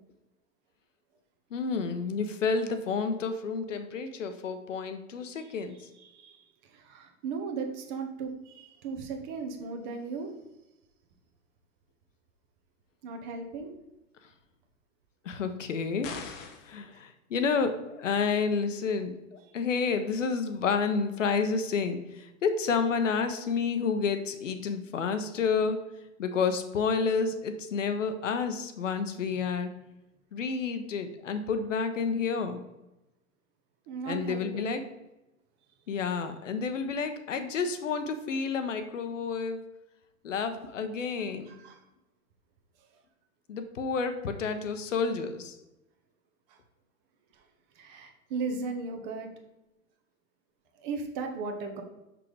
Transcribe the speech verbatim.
Hmm, you felt the warmth of room temperature for zero point zero point two seconds. No, that's not two two seconds more than you. Not helping. Okay. You know, I listen. Hey, this is one Fries is saying. Did someone ask me who gets eaten faster? Because spoilers, it's never us once we are reheated and put back in here. Not And they will be helping. like, yeah, and they will be like, I just want to feel a microwave love again. The poor potato soldiers. Listen, yogurt. If that water